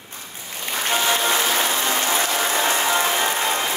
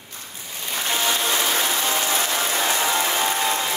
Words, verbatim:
(no speech)